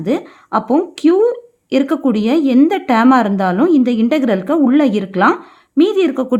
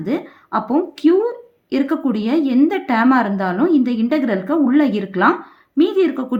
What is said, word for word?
அது அப்போ q இருக்கக்கூடிய எந்த டேர்மாக இருந்தாலும் இந்த இன்டெக்ரலுக்கு உள்ளே இருக்கலாம். மீதி இருக்கக்கூடிய